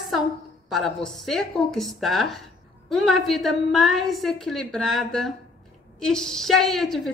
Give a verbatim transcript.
para você conquistar uma vida mais equilibrada e cheia de vitórias.